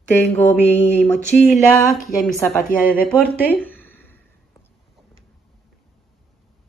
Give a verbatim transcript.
Tengo mi mochila, aquí ya mi zapatilla de deporte.